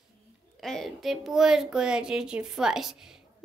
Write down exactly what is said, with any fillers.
Depois, quando a gente faz